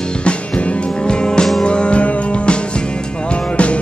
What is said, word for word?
(no speech)